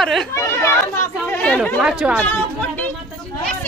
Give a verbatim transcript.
चलो नाचो आप।